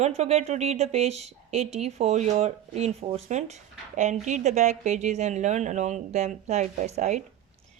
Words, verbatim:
Don't forget to read the page eighty for your reinforcement and read the back pages and learn along them side by side.